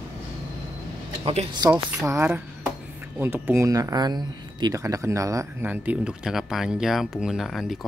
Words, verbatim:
Oke, okay, so far untuk penggunaan tidak ada kendala. Nanti untuk jangka panjang penggunaan di